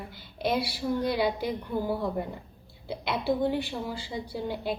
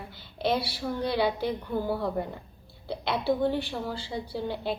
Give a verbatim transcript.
এর সঙ্গে রাতে ঘুমও হবে না। তো এতগুলি সমস্যার জন্য এক